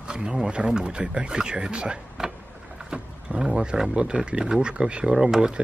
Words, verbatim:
Ну вот, работает. Ай, качается. Ну вот, работает лягушка, все работает.